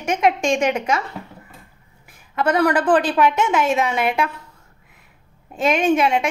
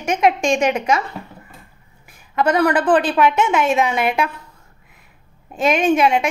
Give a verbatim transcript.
Cut ചെയ്തെടുക്കാം. അപ്പോൾ നമ്മുടെ ബോഡി പാർട്ട് ഇതാ ഇതാണ് കേട്ടോ, ഏഴ് ഇഞ്ചാണ് കേട്ടോ